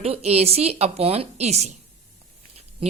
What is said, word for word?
To A C upon E C.